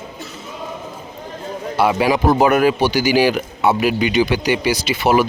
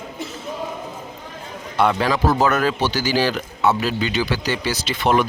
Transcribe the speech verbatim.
আর বেনাপোল বর্ডারের প্রতিদিনের update video পেতে পেজটি ফলো